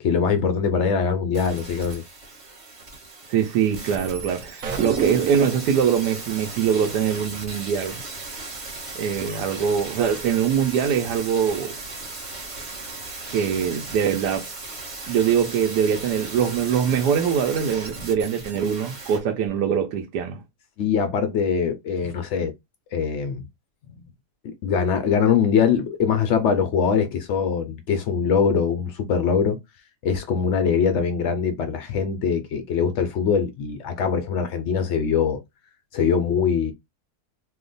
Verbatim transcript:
que lo más importante para él era ganar el mundial, no sé qué. Sí, sí, claro, claro. Lo que él no, eso sí logró, Messi, Messi logró tener un mundial. Eh, algo, o sea, tener un mundial es algo que de verdad yo digo que debería tener, los, los mejores jugadores deberían de tener uno, cosa que no logró Cristiano. Sí, aparte, eh, no sé, eh, ganar, ganar un mundial, más allá para los jugadores que son, que es un logro, un super logro, es como una alegría también grande para la gente que, que le gusta el fútbol. Y acá, por ejemplo, en Argentina se vio, se vio muy,